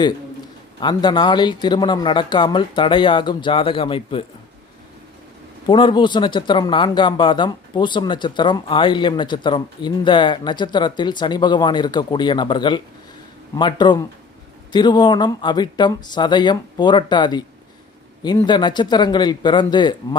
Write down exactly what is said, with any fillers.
அந்த நாளில் திருமணம் நடக்காமல் தடையாகும் ஜாதக அமைப்பு. புனர்பூச நட்சத்திரம் நான்காம் பாதம், பூசம் நட்சத்திரம், ஆயில்யம் நட்சத்திரம், இந்த நட்சத்திரத்தில் சனி பகவான் இருக்கக்கூடிய நபர்கள் மற்றும் திருவோணம், அவிட்டம், சதயம், பூரட்டாதி இந்த நட்சத்திரங்களில் பிறந்து